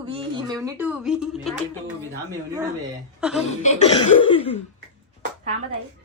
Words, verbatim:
उभी ही मेवणी टू उभी मेवणी टू उभी थांब मेवणी उभी थांबत आहे